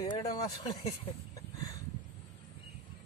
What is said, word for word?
ఏడ మాసం